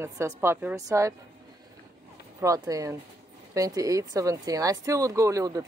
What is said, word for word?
It says papyrus type, protein twenty-eight seventeen. I still would go a little bit